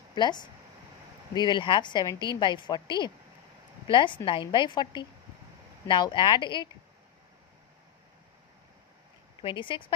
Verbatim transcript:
plus we will have seventeen by forty plus nine by forty. Now add it. twenty-six by